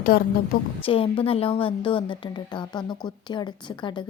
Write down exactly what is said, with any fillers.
തുറന്നപ്പോൾ ചേമ്പ് നല്ലോണം വെന്ത് വന്നിട്ടുണ്ട് കേട്ടോ. അപ്പോൾ ഒന്ന് കുത്തി അടച്ച് കടുക്